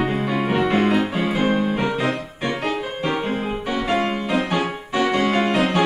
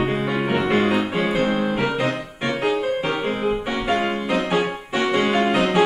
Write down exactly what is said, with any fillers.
(no speech)